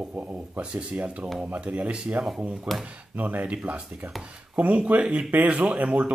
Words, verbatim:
o qualsiasi altro materiale sia, ma comunque non è di plastica. Comunque il peso è molto